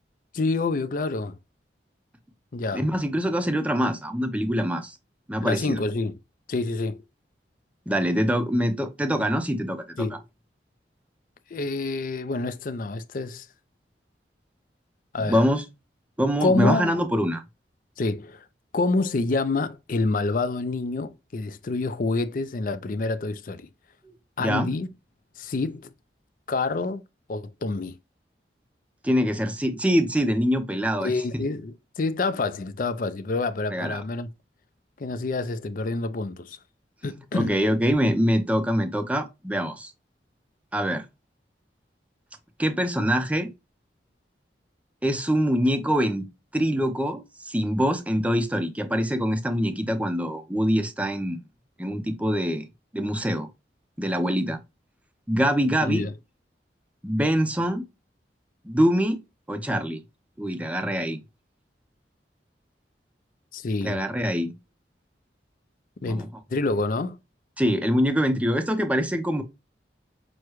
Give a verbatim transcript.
Sí, obvio, claro. Es Ya. más, incluso que va a salir otra más, ¿ah? Una película más, me ha La parecido. cinco sí. Sí, sí, sí. Dale, te, to- me to- te toca, ¿no? Sí, te toca, te toca. Sí. Eh, bueno, esta no, esta es. A ver. Vamos, vamos, me vas ¿Cómo? ganando por una. Sí. ¿Cómo se llama el malvado niño que destruye juguetes en la primera Toy Story? ¿Ya? ¿Andy, Sid, Carl o Tommy? Tiene que ser sí, sí, sí, del niño pelado Sí, ese. sí, sí, estaba fácil, estaba fácil, pero va, para, para Regalado. menos que no sigas este, perdiendo puntos. Ok, ok, me, me toca, me toca. Veamos. A ver, ¿qué personaje es un muñeco ventríloco sin voz en Toy Story? Que aparece con esta muñequita cuando Woody está en, en un tipo de, de museo de la abuelita. ¿Gabi Gabi, Ya. Benson, Dumi o Charlie? Uy, te agarré ahí. Te Sí, agarré ahí. Vamos, vamos. ventrílogo, ¿no? Sí, el muñeco ventríloco. Estos que parecen como